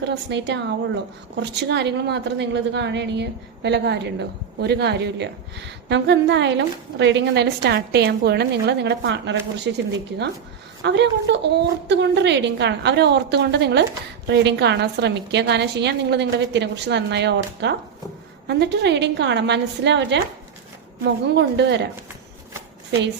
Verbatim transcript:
Resonate ആവുള്ളൂ. കുറച്ച് കാര്യങ്ങൾ മാത്രം നിങ്ങളിത് കാണുകയാണെങ്കിൽ വല്ല കാര്യമുണ്ടോ? ഒരു കാര്യമില്ല. നമുക്ക് എന്തായാലും റീഡിങ് എന്തായാലും സ്റ്റാർട്ട് ചെയ്യാൻ പോകണം. നിങ്ങൾ നിങ്ങളുടെ പാർട്ട്ണറെ കുറിച്ച് ചിന്തിക്കുക. അവരെ കൊണ്ട് ഓർത്തുകൊണ്ട് റീഡിങ് കാണാം. അവരെ ഓർത്തുകൊണ്ട് നിങ്ങൾ റീഡിങ് കാണാൻ ശ്രമിക്കുക. കാരണം വെച്ച് കഴിഞ്ഞാൽ നിങ്ങൾ നിങ്ങളുടെ വ്യക്തിനെ കുറിച്ച് നന്നായി ഓർക്കുക. എന്നിട്ട് റീഡിങ് കാണാം. മനസ്സിൽ അവരുടെ മുഖം കൊണ്ടുവരാം. ഫേസ്